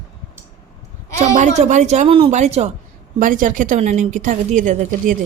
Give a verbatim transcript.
চ বাড়ি চ বাড়ি চ এমন বাড়ি চ বাড়ি চ আর খেতে হবে না নিমকি, থাক দিয়ে দে, ওদেরকে দিয়ে দে।